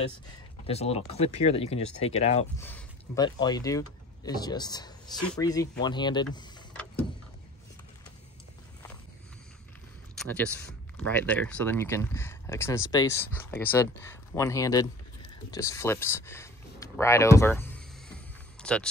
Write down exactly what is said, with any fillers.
this. There's a little clip here that you can just take it out, but all you do is just super easy, one-handed. That just right there. So then you can have extended space. Like I said, one-handed, just flips right over.